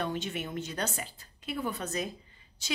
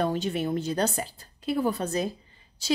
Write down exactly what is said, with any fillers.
onde vem a medida certa. O que que eu vou fazer?